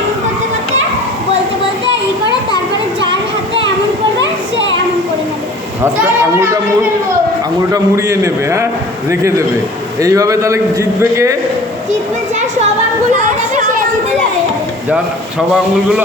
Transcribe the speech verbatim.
করতে করতে বলতে বলতে এই করে তারপরে যার হাতে এমন করবে সে এমন করে নেবে, হাতটা আঙুলটা মুড় আঙুলটা মুড়িয়ে নেবে, হ্যাঁ রেখে দেবে। এইভাবে তাহলে জিতবে কে? জিতবে যার সব আঙুল আলাদা সে জিতে যাবে, যার সব আঙুলগুলো